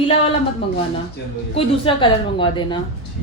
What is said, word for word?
पीला वाला मत मंगवाना, कोई दूसरा कलर मंगवा देना।